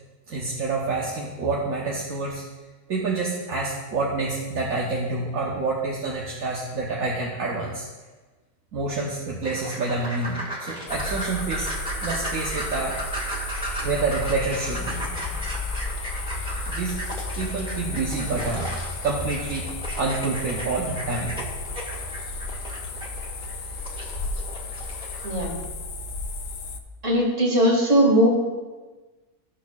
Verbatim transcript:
Instead of asking what matters to us, people just ask what next that I can do or what is the next task that I can advance. Motions replaces by the meaning. So exhaustion fills the space with the where the reflection should be. These people keep busy but are completely unfulfilled all the time. Yeah. And it is also hope